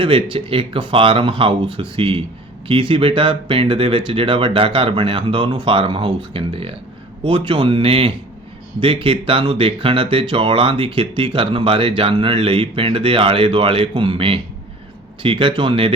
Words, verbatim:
ਵਿੱਚ ਇੱਕ farm house ਸੀ। ਕੀ ਸੀ ਬੇਟਾ? ਪਿੰਡ ਦੇ ਵਿੱਚ ਜਿਹੜਾ ਵੱਡਾ ਘਰ ਬਣਿਆ ਹੁੰਦਾ ਉਹਨੂੰ ਫਾਰਮ ਹਾਊਸ ਕਹਿੰਦੇ ਆ। ਉਹ ਝੋਨੇ ਦੇ ਖੇਤਾਂ ਨੂੰ ਦੇਖਣ ਅਤੇ ਚੌਲਾਂ ਦੀ ਖੇਤੀ ਕਰਨ ਬਾਰੇ ਜਾਣਨ ਲਈ ਪਿੰਡ ਦੇ ਆਲੇ ਦੁਆਲੇ ਘੁੰਮੇ। ਠੀਕ ਹੈ, ਝੋਨੇ ਦੇ